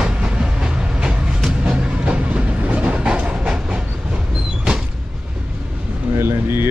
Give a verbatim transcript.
जी